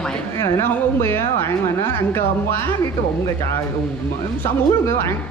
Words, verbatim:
Mày. Cái này nó không uống bia các bạn mà nó ăn cơm quá cái cái bụng kìa trời, ù sống muối luôn các bạn.